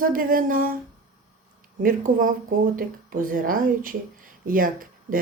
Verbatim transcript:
за дивина, міркував котик, позираючи, як